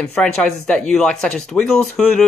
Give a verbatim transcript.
and franchises that you like, such as Wiggles, Hoodoo,